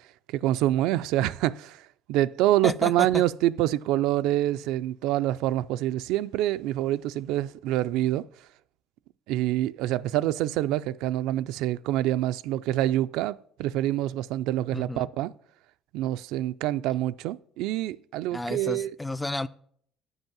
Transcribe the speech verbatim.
¿Qué consumo, eh? O sea, de todos los tamaños, tipos y colores, en todas las formas posibles. Siempre, mi favorito siempre es lo hervido. Y, o sea, a pesar de ser selva, que acá normalmente se comería más lo que es la yuca, preferimos bastante lo que es la Ujú. papa. Nos encanta mucho. Y algo Ah, eso, es- que eso suena.